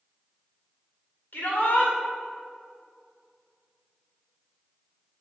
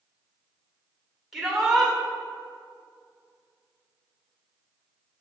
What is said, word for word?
Get off!